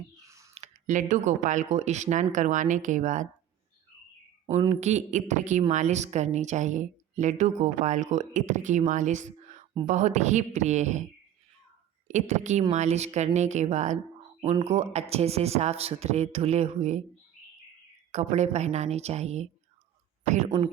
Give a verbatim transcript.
लड्डू गोपाल को स्नान करवाने के बाद उनकी इत्र की मालिश करनी चाहिए। लड्डू गोपाल को इत्र की मालिश बहुत ही प्रिय है। इत्र की मालिश करने के बाद उनको अच्छे से साफ सुथरे धुले हुए कपड़े पहनाने चाहिए। फिर उन